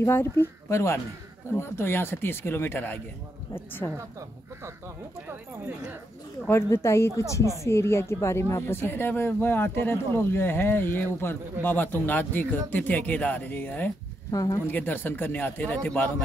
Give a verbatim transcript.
परिवार भी परिवार में परिवार तो यहाँ से तीस किलोमीटर आगे। अच्छा, और बताइए कुछ इस एरिया के बारे में आप बताइए। आते रहते लोग जो है ये ऊपर बाबा तुंगनाथ जी तृतीय केदार है, हाँ हाँ। उनके दर्शन करने आते रहते बारह